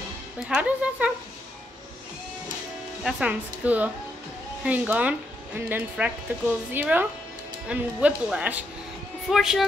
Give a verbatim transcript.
Wait, how does that sound? That sounds cool. Hang on, and then Fractal Zero and Whiplash. Unfortunately,